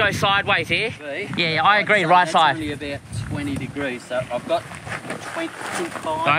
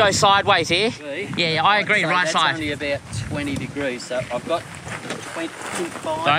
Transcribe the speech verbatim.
Go sideways here. See? Yeah, I agree, so right side. It's only about twenty degrees, so I've got twenty-five. Don't